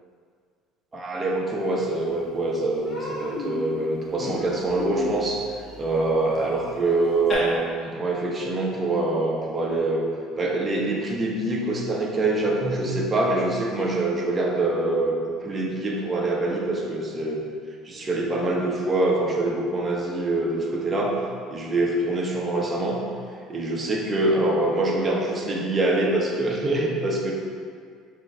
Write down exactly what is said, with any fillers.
Ah, les retours, ouais, ça, ouais, ouais, ça, ça doit être euh, trois cents quatre cents euros, je pense. Euh, alors que, euh, ouais, effectivement, pour, euh, pour aller. Euh, bah, les, les prix des billets Costa Rica et Japon, je sais pas, mais je sais que moi, je, je regarde euh, beaucoup les billets pour aller à Bali parce que c'est, j'y suis allé pas mal de fois. Enfin, je suis allé beaucoup en Asie euh, de ce côté-là et je vais y retourner sûrement récemment. Et je sais que, alors, euh, moi, je regarde juste les billets aller parce que, parce que